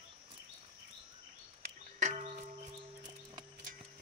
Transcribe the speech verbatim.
(no speech)